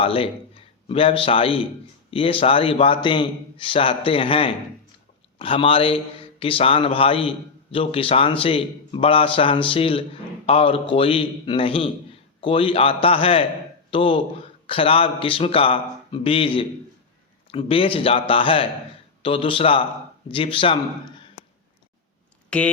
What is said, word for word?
वाले व्यवसायी ये सारी बातें सहते हैं। हमारे किसान भाई जो किसान से बड़ा सहनशील और कोई नहीं। कोई आता है तो खराब किस्म का बीज बेच जाता है तो दूसरा जिप्सम